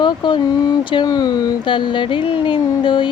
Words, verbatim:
కొంచెం తల్లడిల్లిందో